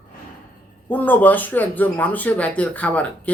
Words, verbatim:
পূর্ণবয়স্ক একজন মানুষের রাতের খাবার